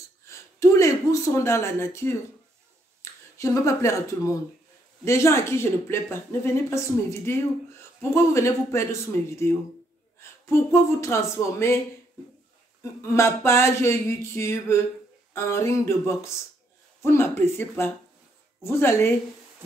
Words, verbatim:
Tous les goûts sont dans la nature. Je ne veux pas plaire à tout le monde. Des gens à qui je ne plais pas, ne venez pas sous mes vidéos. Pourquoi vous venez vous perdre sous mes vidéos? Pourquoi vous transformez ma page YouTube en ring de boxe? Vous ne m'appréciez pas. Vous allez